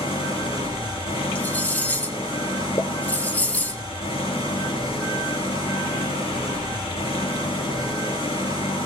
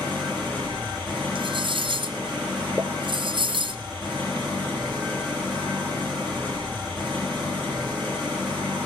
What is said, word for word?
(no speech)